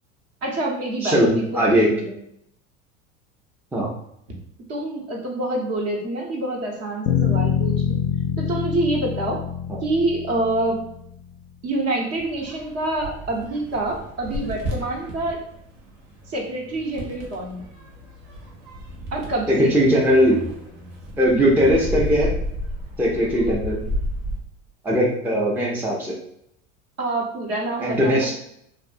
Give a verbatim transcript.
अच्छा अब मेरी बारी, चलो मेरे को आगे। पूछने दो। हाँ। तुम तुम बहुत बोले थे ना कि बहुत आसान सा सवाल पूछ लूं, तो तुम मुझे ये बताओ हाँ। कि यूनाइटेड नेशन का अभी का अभी वर्तमान का सेक्रेटरी जनरल कौन है और कब से है? सेक्रेटरी जनरल ग्यूटेरेस करके है, सेक्रेटरी जनरल, अगर अ, मेरे हिसाब से। आ, पूरा नाम बताओ। एंटोनिस